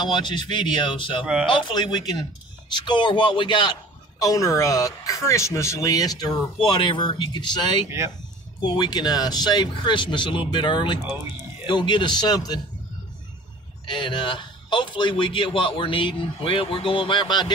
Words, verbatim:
I watch this video, so right. hopefully we can score what we got on our uh, Christmas list or whatever you could say. Yep. Where we can uh, save Christmas a little bit early. Oh yeah. Go get us something, and uh, hopefully we get what we're needing. Well, we're going right by.